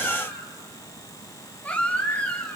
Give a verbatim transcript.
(no speech)